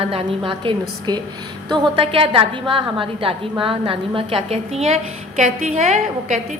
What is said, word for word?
नानी माँ के नुस्खे। तो होता क्या है, दादी माँ, हमारी दादी माँ, नानी माँ क्या कहती हैं, कहती है वो कहती